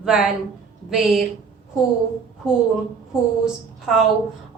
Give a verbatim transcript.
when, where, who, whom, whose, how,